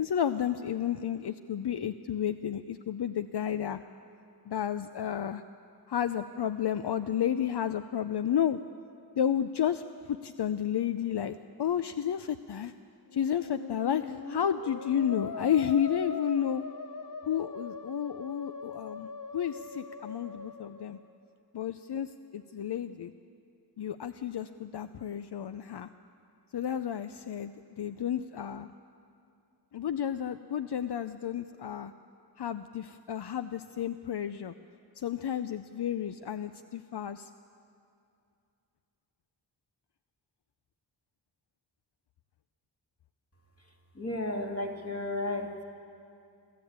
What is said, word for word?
Instead of them to even think it could be a two-way thing, it could be the guy that that's uh, has a problem or the lady has a problem. No, they will just put it on the lady like, oh, she's infertile. She's infertile. Like, how did you know? I you don't even know who is who who, who, um, who is sick among the both of them. But since it's the lady, you actually just put that pressure on her. So that's why I said they don't. Uh, both genders, both genders don't uh, have dif- uh, have the same pressure. Sometimes it varies and it differs. Yeah, like you're right.